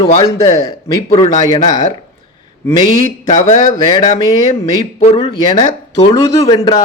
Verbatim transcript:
வாழ்ந்த மெய்ப்பொருள் நாயனார் மெய் தவ வேடமே மெய்ப்பொருள் என தொழுது வென்றார்.